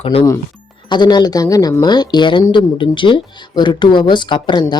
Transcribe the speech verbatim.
இருக்கணும். அதனால தாங்க நம்ம இறந்து முடிஞ்சு ஒரு டூ ஹவர்ஸ்க்கு அப்புறம் தான்